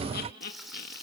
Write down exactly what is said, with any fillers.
(no speech)